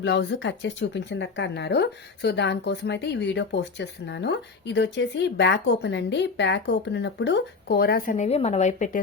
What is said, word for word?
Blouse cut చేసి చూపించండి అక్క అన్నారు. సో దానికోసం అయితే ఈ వీడియో పోస్ట్ చేస్తున్నాను. ఇది వచ్చేసి బ్యాక్ ఓపెన్ అండి. బ్యాక్ ఓపెన్ ఉన్నప్పుడు కోరాస్ అనేవి మన వైపు పెట్టే